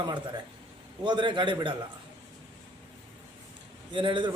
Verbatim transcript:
ಮಾಡ್ತಾರೆ, ಹೋದರೆ ಗಾಡಿ ಬಿಡಲ್ಲ. ಏನು ಹೇಳಿದ್ರು